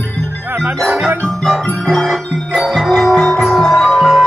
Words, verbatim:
Yan, mami ka na yun.